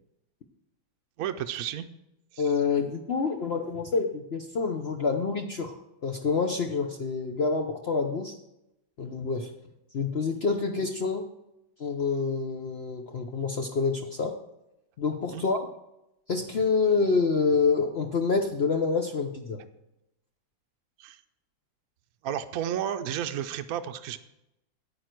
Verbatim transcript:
Ouais, pas de souci. Euh, du coup, on va commencer avec une question au niveau de la nourriture. Parce que moi, je sais que genre, c'est grave important la bouffe. Donc, bon, bref, je vais te poser quelques questions pour euh, qu'on commence à se connaître sur ça. Donc, pour Mhm. toi, est-ce que euh, on peut mettre de l'ananas sur une pizza? Alors pour moi, déjà, je le ferai pas parce que